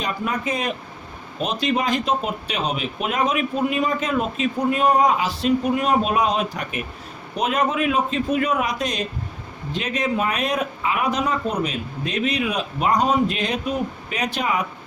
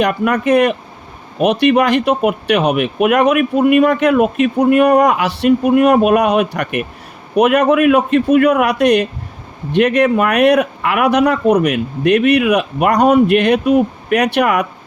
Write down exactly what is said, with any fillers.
আপনাকে অতিবাহিত করতে হবে। কোজাগরী পূর্ণিমাকে লক্ষ্মী পূর্ণিমা বা আশ্বিন পূর্ণিমা বলা হয়ে থাকে। কোজাগরী লক্ষ্মী পুজোর রাতে জেগে মায়ের আরাধনা করবেন। দেবীর বাহন যেহেতু পেঁচা,